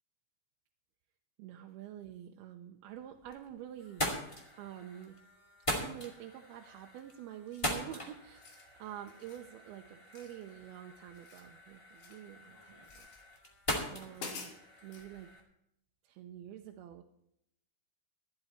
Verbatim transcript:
Not really. Um, I don't. I don't really. Um, I don't really think of what happened to my Wii U. um, it was like a pretty long time ago. Like a really long time ago. Um, maybe like ten years ago.